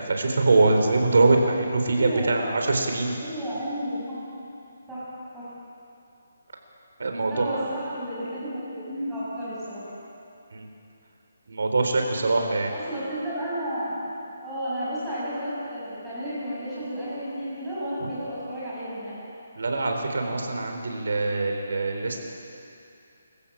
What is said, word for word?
فشوفي هو زي مترابط مع إنه في جاب بتاع عشر سنين. ايوه ايوه صح صح صح. لا هو الموضوع صح، الكاتب الكاتب عبقري الصراحه. مم. الموضوع شاك بصراحة يعني. خلاص لو كده بقى انا اه انا بص عايزاك بقى تعملي ريكومنديشنز الانمي كتير كده وانا بجد ابقى اتفرج عليهم يعني. لا لا على فكرة أنا أصلا عندي الليست